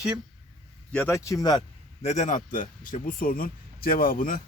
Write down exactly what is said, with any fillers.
Kim ya da kimler neden attı? İşte bu sorunun cevabını